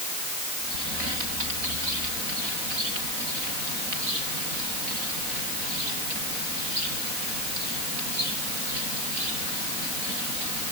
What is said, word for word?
(no speech)